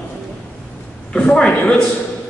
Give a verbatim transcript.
Before I knew it,